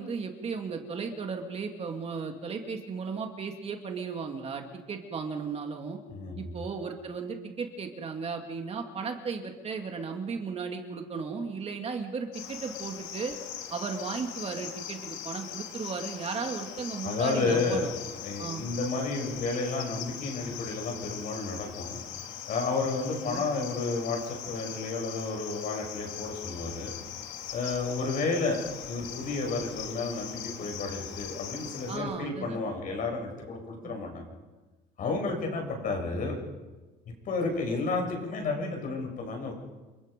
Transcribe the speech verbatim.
வந்து எப்படி அவங்க தொலைத்தொடர்புலயே இப்போ மொ தொலைபேசி மூலமா பேசியே பண்ணிருவாங்களா? டிக்கெட் வாங்கணும்னாலும், ம். இப்போ ஒருத்தர் வந்து டிக்கெட் கேட்குறாங்க அப்படின்னா, பணத்த இவர்ட்ட இவர நம்பி முன்னாடி குடுக்கணும். இல்லைன்னா இவர் டிக்கெட்ட போட்டுட்டு, அவர் வாங்கிக்குவாரு டிக்கெட்டுக்கு பணம் குடுத்துருவாரு. யாராவது ஒருத்தங்க முன்னாடி அதாவது நம்பணும். இ ஆ. இந்த மாரி வேலையெல்லாம் நம்பிக்கையின் அடிப்படையில தான் பெரும்பாலும் நடக்கும். அ அவரு வந்து ம். பணம் ஒரு WhatsApp எண்லயோ அல்லது ஒரு வாலெட்லயோ போட சொல்லுவாரு. அ ஒரு வேள இவர் புதியவர், இவர் மேல நம்பிக்கை குறைபாடு இருக்கு அப்படின்னு சில ஆ பேர் ஃபீல் அதுதான். பண்ணுவாங்க. எல்லாரும் எடுத்து கூட குடுத்துற மாட்டாங்க. அவங்களுக்கு என்ன பட்டாரு, இப்ப இருக்க எல்லாத்துக்குமே நவீன தொழில்நுட்பம் தாங்க